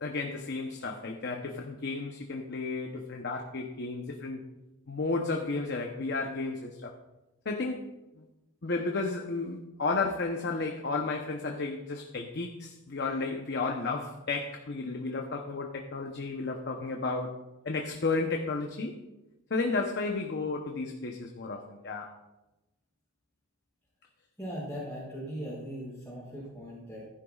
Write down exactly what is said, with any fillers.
again the same stuff. Like there are different games you can play, different arcade games, different modes of games, yeah, like V R games and stuff. So I think be- because mm, all our friends are like all my friends are like just tech geeks. We all like we all love tech. We we love talking about technology. We love talking about and exploring technology. So I think that's why we go to these places more often. Yeah. Yeah, that I totally agree with some of your point that